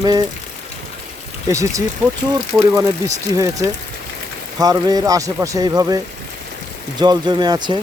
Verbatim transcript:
আমি এসেছি, প্রচুর পরিমাণে বৃষ্টি হয়েছে, ফার্মের আশেপাশে এইভাবে জল জমে আছে।